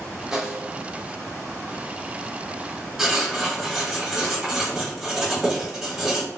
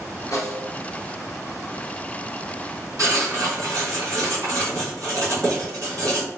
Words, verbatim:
(no speech)